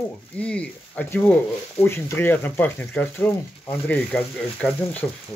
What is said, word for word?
И от него очень приятно пахнет костром Андрей Кадымцев.